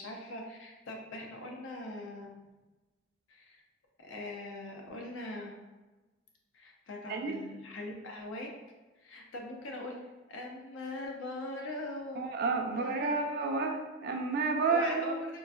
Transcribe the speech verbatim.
عارفة. طب احنا قلنا آه قلنا بتاعت عبد اسألي. الحليم بهواك. طب ممكن اقول اما اه براوة. اه براوة، اما براوة.